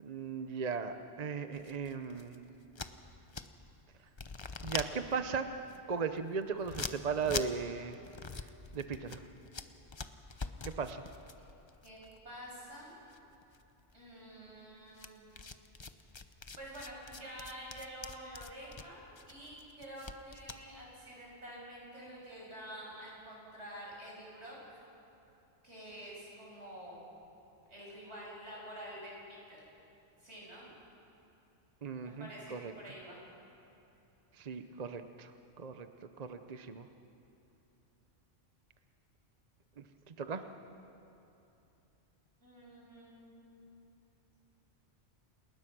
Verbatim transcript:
Mm, Ya. eh, eh, em, Ya, ¿qué pasa con el simbionte cuando se separa de, de Peter? ¿Qué pasa? ¿Qué pasa? Mm, pues bueno, ya, ya lo, lo deja y creo que accidentalmente lo llega a encontrar Eddie Brock, que es como el rival laboral de Peter. Sí, ¿no? Me Ujú, parece que por correcto. ahí va. Sí, correcto. Correcto, correctísimo. ¿Te toca? Mm,